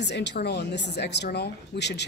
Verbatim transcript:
This is internal and this is external. We should